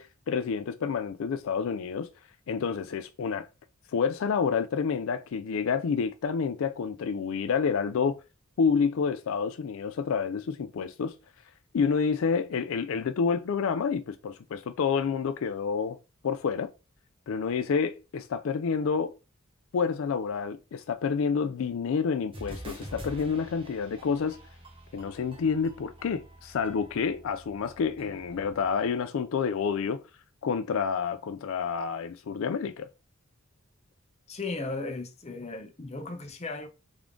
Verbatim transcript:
de residentes permanentes de Estados Unidos. Entonces es una fuerza laboral tremenda que llega directamente a contribuir al heraldo público de Estados Unidos a través de sus impuestos. Y uno dice, él, él, él detuvo el programa y pues por supuesto todo el mundo quedó por fuera, pero uno dice, está perdiendo fuerza laboral, está perdiendo dinero en impuestos, está perdiendo una cantidad de cosas que no se entiende por qué, salvo que asumas que en verdad hay un asunto de odio contra, contra el sur de América. Sí, este, yo creo que sí hay